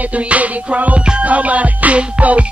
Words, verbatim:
three eighty chrome. All my ten folks